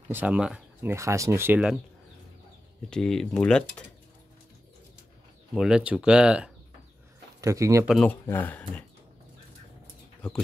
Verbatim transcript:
Ini sama, ini khas New Zealand. Jadi bulat. Bulat juga dagingnya penuh. Nah, ini.